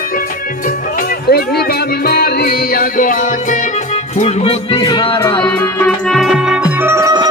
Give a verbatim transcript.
অভিমান মারিয়া গো আগে ফুলমতি হারাই